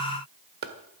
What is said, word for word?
(no speech)